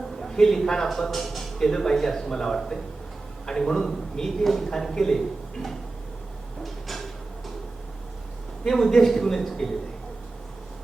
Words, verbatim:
हे लिखाण आपण केलं पाहिजे असं मला वाटतंय. आणि म्हणून मी जे लिखाण केले ते उद्देश ठेवूनच केलेले आहे.